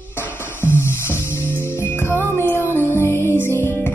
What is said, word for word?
(no speech)